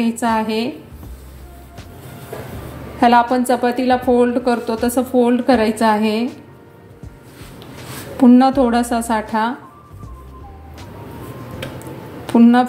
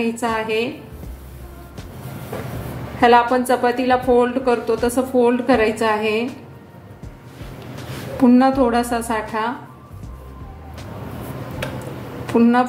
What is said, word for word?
घ्यायचा आहे. ह्याला आपण चपातीला फोल्ड करतो तसं फोल्ड करायचं आहे. पुन्हा थोडासा साठा, पुन्हा